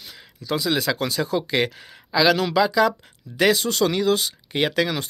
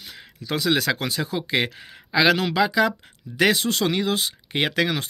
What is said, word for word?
Entonces les aconsejo que hagan un backup de sus sonidos que ya tengan ustedes